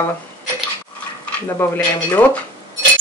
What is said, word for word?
Добавляем лед.